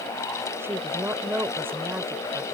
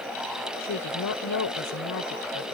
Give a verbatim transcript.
She did not know it was magic.